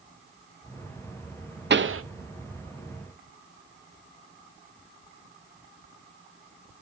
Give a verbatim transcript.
(no speech)